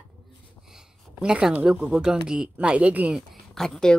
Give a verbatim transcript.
皆さんよくご存知、まあ、レジン買って